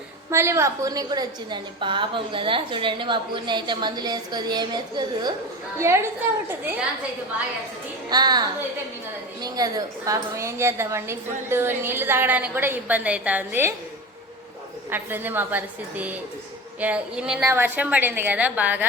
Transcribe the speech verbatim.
మళ్ళీ మా పూర్ణి కూడా వచ్చిందండి, పాపం కదా. చూడండి మా పూర్ణి అయితే మందులు వేసుకోదు, ఏం వేసుకోదు, ఏడుస్తూ ఉంటుంది, మింగదు. పాపం ఏం చేద్దామండి, ఫుడ్ నీళ్ళు తాగడానికి కూడా ఇబ్బంది అవుతుంది. అట్లుంది మా పరిస్థితి. నిన్న వర్షం పడింది కదా బాగా.